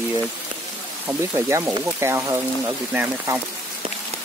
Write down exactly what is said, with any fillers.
Thì không biết là giá mũ có cao hơn ở Việt Nam hay không.